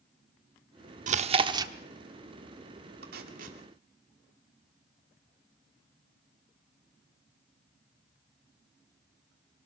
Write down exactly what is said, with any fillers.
(no speech)